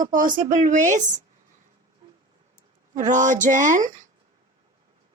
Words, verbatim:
possible ways. Rajan,